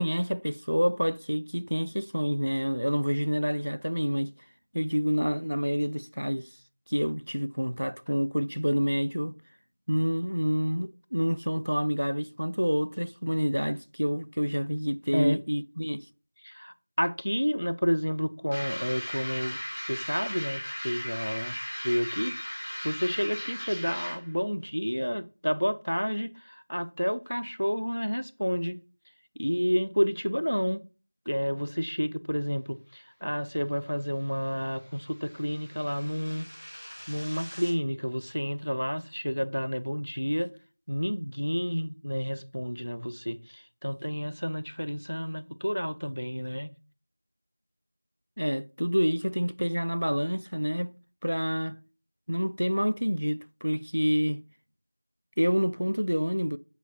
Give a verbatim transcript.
conhece a pessoa, pode ser que tenha exceções, né? Eu, eu não vou generalizar também, mas eu digo na, na maioria dos casos que eu tive contato com o curitibano médio, não, não, não são tão amigáveis quanto outras comunidades que eu, que eu já visitei é. e conheço. Aqui, né, por exemplo, com, é, como você sabe, né, que você já veio aqui, você chega aqui, você dá bom dia, dá boa tarde, até o cachorro, né, responde. E em Curitiba não. É, você chega, por exemplo, ah, você vai fazer uma consulta clínica lá num, numa clínica, você entra lá, você chega a dar, né, bom dia, ninguém, né, responde, né, você. Então tem essa, né, diferença, né, cultural também, né? É, tudo isso tem que pegar na balança, né, pra não ter mal entendido, porque eu no ponto de ônibus,